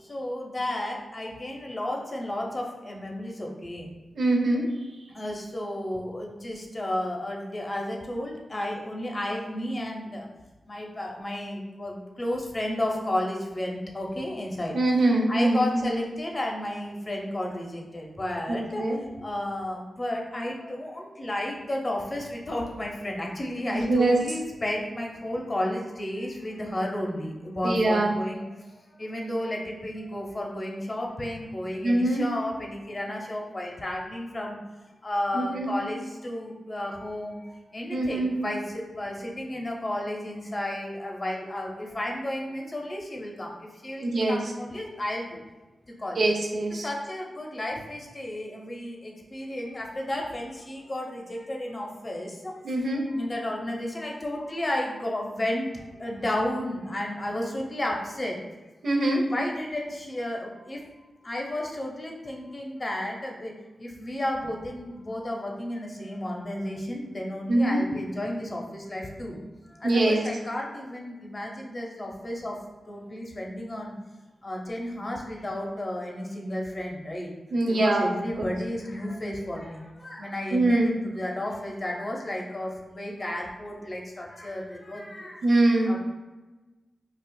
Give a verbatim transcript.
So that I gained lots and lots of uh, memories. Okay. Mm-hmm. Uh, so just uh, uh, the- as I told, I only I me and uh, my pa- my uh, close friend of college went okay inside. Mm-hmm. I got Mm-hmm. selected and my friend got rejected. But Okay. uh, but I don't like that office without my friend. Actually, I totally Yes. spent my whole college days with her only. For for Yeah. going, even though let it be he go for going shopping, going any shop, Mm-hmm. any kirana shop while traveling from uh, college Mm-hmm. to uh, home, anything while, Mm-hmm. si- while sitting in the college inside, uh, while uh, if I'm going means only she will come, if she will come Yes. only I'll go to college. Yes. So Yes. such a good life we stay we experienced. After that, when she got rejected in office in Mm-hmm. that organization, I totally I got, went uh, down and I was totally upset. Why Mm-hmm. didn't she uh, if I was totally thinking that uh, if we are both in both are working in the same organization, then only I'll be Mm-hmm. enjoying this office life too. Otherwise I Yes. can't even imagine this office of totally spending on uh, ten hours without uh, any single friend, right? Mm, Because yeah, of course. everybody is new face for me. When I entered into Mm. that office, that was like a big airport like structure. There was uh, Mm.